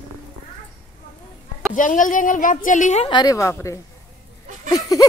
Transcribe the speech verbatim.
जंगल जंगल बात चली है। अरे बाप रे